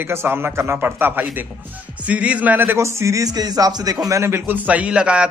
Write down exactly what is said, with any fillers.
का सामना करना पड़ता भाई। देखो सीरीज मैंने देखो सीरीज के हिसाब से देखो मैंने बिल्कुल सही लगाया